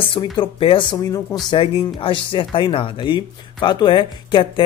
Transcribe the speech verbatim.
e tropeçam e não conseguem acertar em nada. E fato é que até